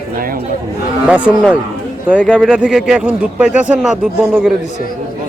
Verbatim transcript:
বাছুর নাই। তো এই গাভীটা থেকে কি এখন দুধ পাইতেছেন না দুধ বন্ধ করে দিচ্ছে?